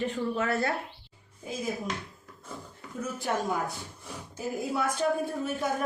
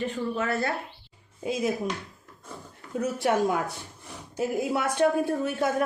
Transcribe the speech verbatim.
শুরু করা যাক। এই দেখুন রূপচাঁদ মাছ, এই মাছটাও কিন্তু রুই কাতলা